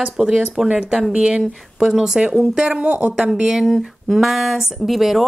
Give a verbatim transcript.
Podrías poner también, pues no sé, un termo o también más biberón